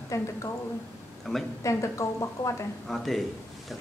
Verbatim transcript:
Tăng tật câu luôn. À mấy? Tăng tật câu bóc quạt à? À thì